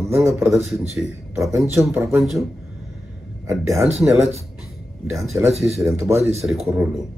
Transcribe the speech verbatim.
అందంగా ప్రదర్శించి ప్రపంచం ప్రపంచం ఆ డ్యాన్స్ని ఎలా డ్యాన్స్ ఎలా చేశారు, ఎంత బాగా చేశారు ఈ కుర్రోళ్ళు.